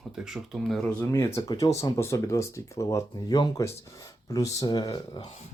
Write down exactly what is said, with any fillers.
От якщо хто мене розуміє, це котел сам по собі двадцять кіловатний, ємкость, плюс